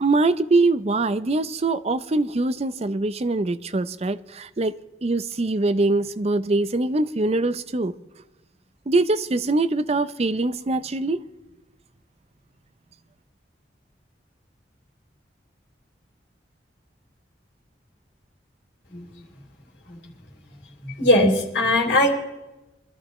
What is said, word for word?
Might be why they are so often used in celebration and rituals, right? Like you see weddings, birthdays, and even funerals too. They just resonate with our feelings naturally. Yes, and I